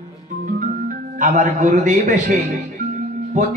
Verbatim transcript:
আমার গুরুদেব এসে